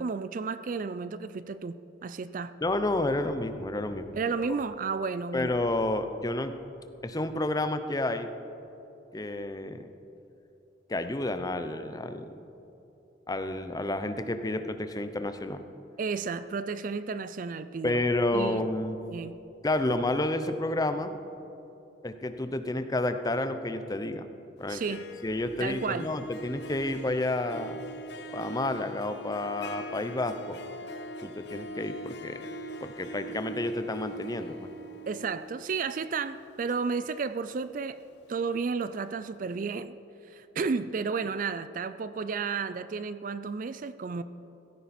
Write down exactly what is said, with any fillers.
como mucho más que en el momento que fuiste tú. Así está. No, no, era lo mismo, era lo mismo. ¿Era lo mismo? Ah, bueno. Pero yo no... Eso es un programa que hay que, que ayudan al, al, al, a la gente que pide protección internacional. Esa, protección internacional. Pide. Pero, sí, sí. Claro, lo malo de ese programa es que tú te tienes que adaptar a lo que ellos te digan. Sí, si ellos te dicen, cual. no, te tienes que ir para allá, para Málaga o para País Vasco, tú te tienes que ir porque, porque prácticamente ellos te están manteniendo. ¿no? Exacto, sí, así están, pero me dice que por suerte todo bien, los tratan súper bien, pero bueno, nada, está un poco ya, ya tienen cuántos meses, como